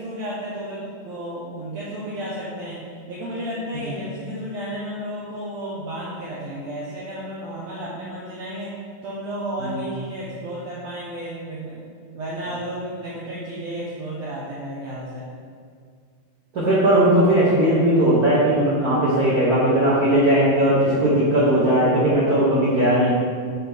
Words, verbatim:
Through जाते हैं तो फिर तो उनके थ्रू भी जा सकते हैं, लेकिन मुझे लगता है एजेंसी के थ्रू जाने में हम लोगों को वो बांध के रख लेंगे। ऐसे अगर हम लोग नॉर्मल अपने मन से जाएंगे तो हम लोग और भी चीज़ें एक्सप्लोर कर पाएंगे, वरना हम लोग लिमिटेड चीज़ें एक्सप्लोर कराते हैं मेरे ख्याल से। तो फिर पर उनको फिर एक्सपीरियंस भी तो होता है कि मतलब कहाँ पे सही रहेगा। अगर अकेले जाएंगे और किसी को दिक्कत हो जाए, क्योंकि मैं तो कभी गया नहीं